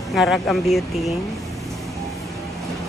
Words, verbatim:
Ngarag ang beauty.